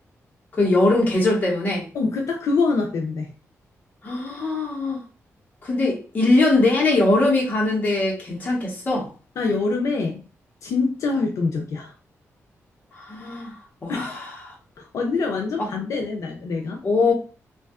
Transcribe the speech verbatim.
그 여름 계절 때문에? 어, 그 딱 그거 하나 때문에. 근데 일 년 내내 여름이 가는데 괜찮겠어? 나 여름에 진짜 활동적이야. 와. 언니랑 완전 아. 반대네, 나, 내가. 오,